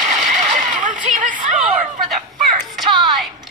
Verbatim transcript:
The blue team has scored for the first time!